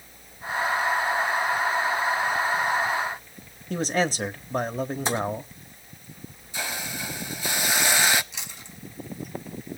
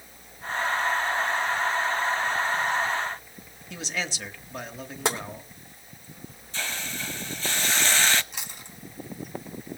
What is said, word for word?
He was answered by a loving growl.